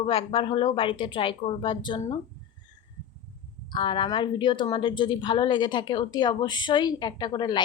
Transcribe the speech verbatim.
একবার হলেও বাড়িতে ট্রাই করবার জন্য। আর আমার ভিডিও তোমাদের যদি ভালো লেগে থাকে অতি অবশ্যই একটা করে লাইক